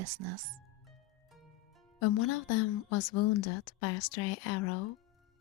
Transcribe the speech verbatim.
business. When one of them was wounded by a stray arrow,